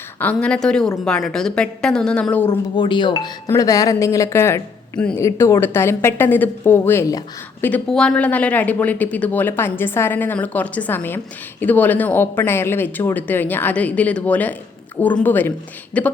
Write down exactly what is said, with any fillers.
അങ്ങനത്തെ ഒരു ഉറുമ്പാണ് കേട്ടോ. ഇത് പെട്ടെന്നൊന്നും നമ്മൾ ഉറുമ്പ് പൊടിയോ നമ്മൾ വേറെ എന്തെങ്കിലുമൊക്കെ ഇട്ട് കൊടുത്താലും പെട്ടെന്ന് ഇത് പോവുകയില്ല. അപ്പോൾ ഇത് പോകാനുള്ള നല്ലൊരു അടിപൊളി ടിപ്പ്, ഇതുപോലെ പഞ്ചസാരനെ നമ്മൾ കുറച്ച് സമയം ഇതുപോലെ ഒന്ന് ഓപ്പൺ എയറിൽ വെച്ച് കൊടുത്തു കഴിഞ്ഞാൽ അത് ഇതിൽ ഇതുപോലെ ഉറുമ്പ് വരും. ഇതിപ്പോൾ